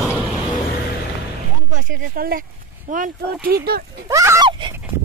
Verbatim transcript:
Gua sih deh, one, two, three,